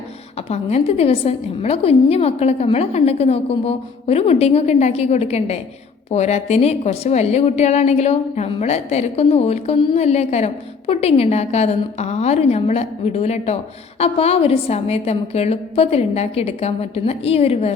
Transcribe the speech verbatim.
അപ്പം അങ്ങനത്തെ ദിവസം നമ്മളെ കുഞ്ഞു മക്കളൊക്കെ നമ്മളെ കണ്ണൊക്കെ നോക്കുമ്പോൾ ഒരു പുഡിങ്ങൊക്കെ ഉണ്ടാക്കി കൊടുക്കണ്ടേ. പോരാത്തിന് കുറച്ച് വലിയ കുട്ടികളാണെങ്കിലോ നമ്മളെ തിരക്കൊന്നും ഓൽക്കൊന്നും അല്ലേ കാരം പുഡിങ് ഉണ്ടാക്കാതൊന്നും ആരും നമ്മളെ വിടൂലട്ടോ. അപ്പോൾ ആ ഒരു സമയത്ത് നമുക്ക് എളുപ്പത്തിൽ ഉണ്ടാക്കിയെടുക്കാൻ പറ്റുന്ന ഈ ഒരു